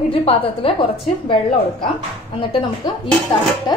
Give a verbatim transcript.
ഇഡ്ഡലി പാത്രത്തിൽ കുറച്ച് വെള്ളം ഒഴിക്കാം. എന്നിട്ട് നമുക്ക് ഈ തട്ട്